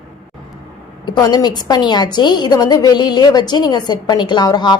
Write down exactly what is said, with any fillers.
இப்போ வந்து மிக்ஸ் பண்ணியாச்சு. இதை வந்து வெளியிலே வச்சு நீங்கள் செட் பண்ணிக்கலாம். ஒரு ஹாஃப்